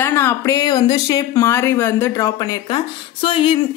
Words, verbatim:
நான் அப்படியே வந்து ஷேப் மாறி வந்து டிரா பண்ணியிருக்கேன். ஸோ